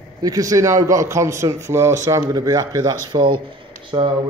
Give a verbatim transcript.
You can see now we've got a constant flow, so I'm going to be happy that's full. So